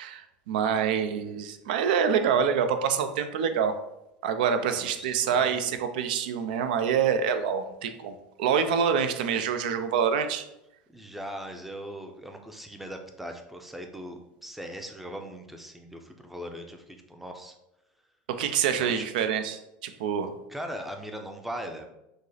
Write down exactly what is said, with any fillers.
Mas, mas é legal, é legal. Pra passar o tempo é legal. Agora, pra se estressar e ser competitivo mesmo, aí é, é LOL, não tem como. LOL e Valorant também. Já, já jogou Valorant? Já, mas eu, eu não consegui me adaptar. Tipo, eu saí do C S, eu jogava muito assim. daí Eu fui pro Valorant, eu fiquei tipo, nossa. O que que você achou de diferença? Tipo, Cara, a mira não vai, né?